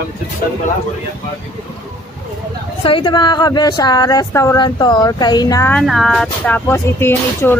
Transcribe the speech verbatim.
So ito mga kabesh, uh, restaurant to or kainan at tapos ito yung itsura.